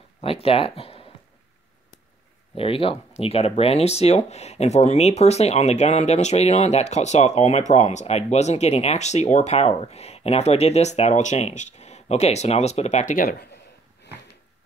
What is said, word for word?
like that. There you go. You got a brand new seal. And for me personally, on the gun I'm demonstrating on, that solved all my problems. I wasn't getting accuracy or power. And after I did this, that all changed. Okay, so now let's put it back together.